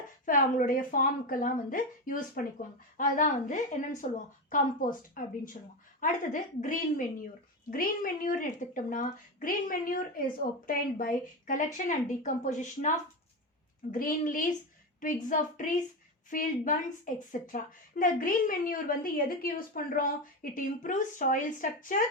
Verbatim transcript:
உங்களுடைய ஃபார்முக்கெல்லாம் வந்து யூஸ் பண்ணிக்குவாங்க. அதுதான் வந்து என்னன்னு சொல்லுவோம், கம்போஸ்ட் அப்படின்னு சொல்லுவோம். அடுத்தது கிரீன் மென்யூர். Green manure எடுத்துக்கிட்டோம்னா green manure is obtained by collection and decomposition of green leaves, twigs of trees, field burns, et cetera. இந்த green manure வந்து எதுக்கு யூஸ் பண்றோம்? It improves soil structure